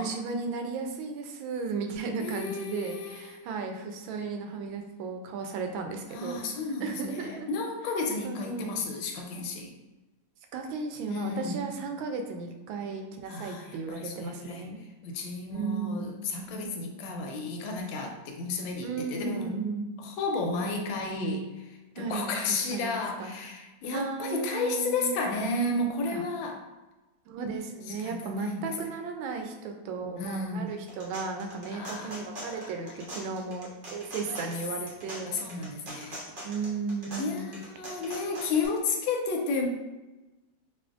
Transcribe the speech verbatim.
虫歯になりやすいですみたいな感じで、えはい、フッ素入りの歯磨き粉を買わされたんですけど、ああ、そうなんですね。何ヶ月に一回行ってます、歯科検診？歯科検診うは私はん。さんかげつにいっかい来なさいってああ、やっぱりそう言われてますね。ね。うちうもん。さんかげつにいっかいは行かなきゃって娘に言ってて、うんうでも、んほぼ毎回、どこかはい。行かれますしら、か？やっぱり体質ですかね。もうこれあ、は、そうですね。やっぱ仕方ないんで全くなす。らない人と、うまあ、なるん。人がなんか明確に分かれてるって昨日も衛生士さんに言われて、そうなんですね。うーいやん、ーね、気をつけてて